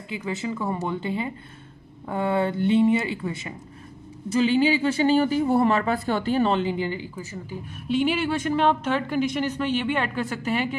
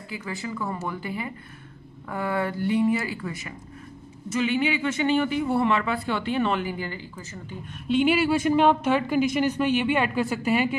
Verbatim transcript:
की इक्वेशन को हम बोलते हैं लीनियर इक्वेशन। जो लीनियर इक्वेशन नहीं होती वो हमारे पास क्या होती है, नॉन लीनियर इक्वेशन होती है। लीनियर इक्वेशन में आप थर्ड कंडीशन इसमें ये भी ऐड कर सकते हैं कि